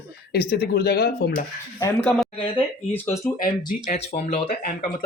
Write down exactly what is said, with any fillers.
स्थितिक ऊर्जा का फॉर्मूला। एम का मतलब कहते हैं E equals to M G H formula होता है। एम का मतलब